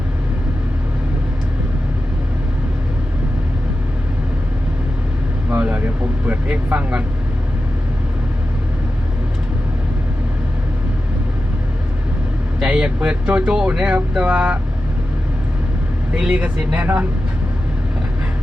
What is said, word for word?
เอาล่ะเดี๋ยวผมเปิดเพลงฟังกันใจอยากเปิดโจโจ้เนี่ยครับแต่ว่าตีลิขสิทธิ์แน่นอน